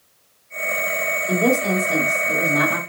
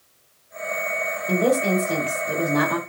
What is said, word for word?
In this instance, it was not my